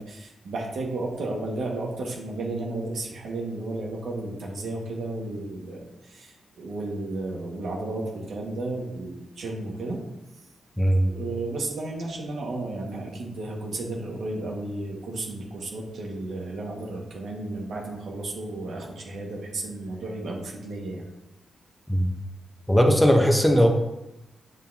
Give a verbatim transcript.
بحتاج له اكتر او بلجأ له اكتر في المجال اللي انا بدرس فيه حاليا، اللي هو له علاقه بالتغذيه وكده وال... وال... والعضلات والكلام ده والجيم وكده. مم. أه، بس ده ما يمنعش ان انا اه يعني اكيد هكونسيدر قريب قوي كورس من الكورسات اللي انا اقدر كمان من بعد ما اخلصه اخد شهاده، بحيث ان الموضوع يبقى مفيد ليا يعني. مم. والله بص انا بحس انه